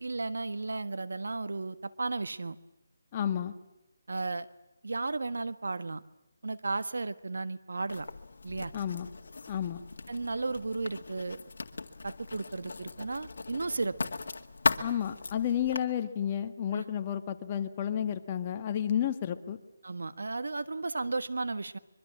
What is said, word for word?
இல்லன்னா இல்லங்கிறதெல்லாம் ஒரு தப்பான விஷயம். ஆமா. அ யாரு வேணாலும் பாடலாம். உனக்கு ஆசை இருக்குன்னா நீ பாடலாம். இல்லையா? ஆமா, ஆமா. நல்ல ஒரு குரு இருக்கு. கத்துக் குடுக்கறதுக்கு இருக்குன்னா, இன்னும் சிறப்பு. ஆமா. அது நீங்களாவே இருக்கீங்க. உங்களுக்கு நம்ம ஒரு பத்து, பதினஞ்சு குழந்தைங்க இருக்காங்க. அது இன்னும் சிறப்பு. ஆமா. அது அது ரொம்ப சந்தோஷமான விஷயம்.